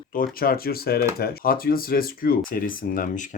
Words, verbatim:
Dodge Charger S R T. Hot Wheels Rescue serisindenmiş